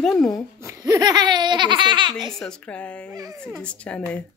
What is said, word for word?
I don't know. Okay, so please subscribe to this channel.